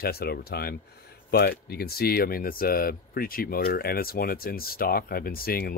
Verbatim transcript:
test it over time. But you can see, I mean, it's a pretty cheap motor, and it's one that's in stock. I've been seeing in